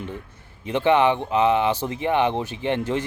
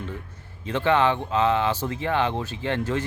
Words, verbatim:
ഇതൊക്കെ ആസ്വദിക്കുക, ആഘോഷിക്കുക, എൻജോയ്